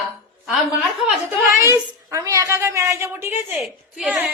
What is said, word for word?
আর মার খাওয়া যেতে গাইস আমি একা একা মেলায় যাবো, ঠিক আছে? তুই